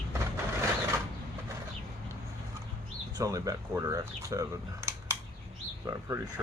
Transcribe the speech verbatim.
It's only about quarter after seven, so I'm pretty sure